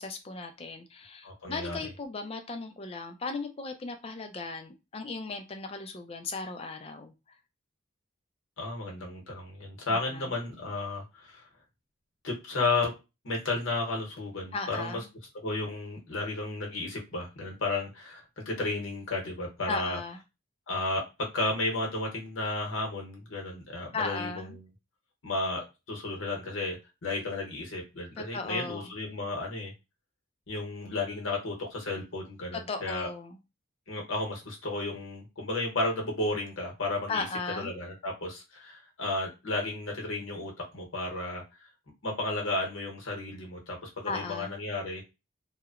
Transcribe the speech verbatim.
Tas po natin. Mga Bale kayo pangyayari. po ba, matanong ko lang, paano niyo po kaya pinapahalagahan ang iyong mental na kalusugan sa araw-araw? Ah, magandang tanong 'yan. Sa'kin Oo. naman, ah, tip sa mental na kalusugan, parang Oo. mas gusto ko yung lagi kang nag-iisip ba, gano'n. Parang nagte-training ka, 'di ba, para, Oo. ah, pagka may mga dumating na hamon gano'n, ah, madali mong Oo. masosolusyunan kasi lagi kang nag-iisip, gano'n. Kasi ngayon Totoo. uso yung mga ano, eh, yung laging nakatutok sa cellphone, gano'n. Kaya Totoo. hmm, ako mas gusto ko yung kumbaga yung parang nabo-boring ka, para mag-iisip ka Oo. talaga tapos, ah, laging nate-train yung utak mo para mapangalagaan mo yung sarili mo tapos pagka may mga Oo. nangyari